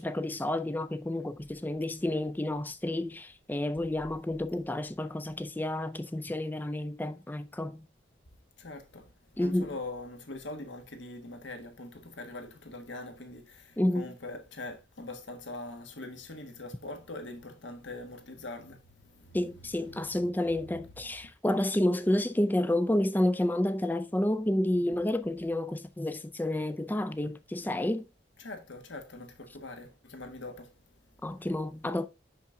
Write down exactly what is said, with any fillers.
spreco di soldi, no? Che comunque questi sono investimenti nostri e vogliamo appunto puntare su qualcosa che sia, che funzioni veramente, ecco. Certo, non Mhm, solo, non solo di soldi, ma anche di, di materia, appunto tu fai arrivare tutto dal Ghana, quindi mhm. comunque c'è abbastanza sulle emissioni di trasporto ed è importante ammortizzarle. Sì, sì, assolutamente. Guarda, Simo, scusa se ti interrompo, mi stanno chiamando al telefono, quindi magari continuiamo questa conversazione più tardi. Ci sei? Certo, certo, non ti preoccupare, puoi chiamarmi dopo. Ottimo, a dopo.